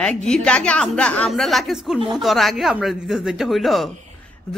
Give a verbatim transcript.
gift আগে আমরা আমরা লাকে স্কুল মো তোর আগে আমরা দিতেছি, যেটা হইলো